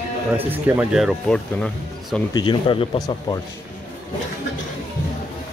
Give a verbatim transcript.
Esse esquema de aeroporto, né? Só não pediram para ver o passaporte.